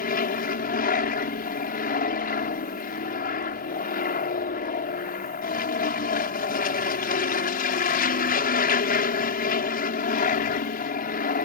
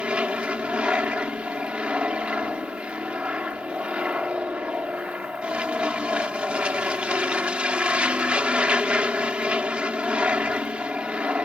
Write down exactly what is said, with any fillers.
(no speech)